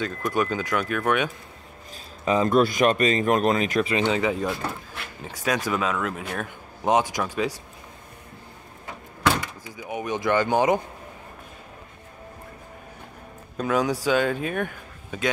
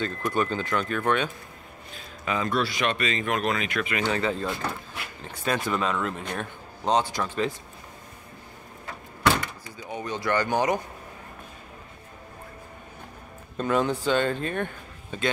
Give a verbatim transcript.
Take a quick look in the trunk here for you. Um, grocery shopping, if you want to go on any trips or anything like that, you got an extensive amount of room in here. Lots of trunk space. This is the all-wheel drive model. Coming around this side here.